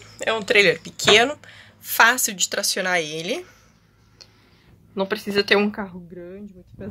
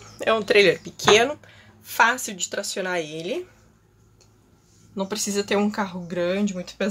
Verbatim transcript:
É um trailer pequeno, fácil de tracionar ele. Não precisa ter um carro grande, muito pesado.